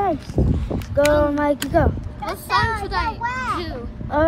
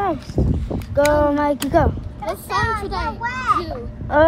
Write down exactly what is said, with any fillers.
Go, um, Mikey, go. What song should I do? Uh,